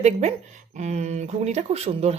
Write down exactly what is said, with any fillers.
দেখবেন ঘুগনিটা খুব সুন্দর